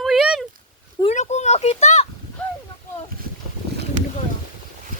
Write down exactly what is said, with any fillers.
Ano yan? Uy, naku, nakita! Ay, naku. Ano ba yan?